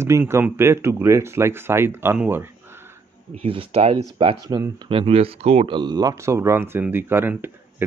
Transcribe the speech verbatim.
being compared to greats like Saeed Anwar. He's a stylish batsman when he has scored lots of runs in the current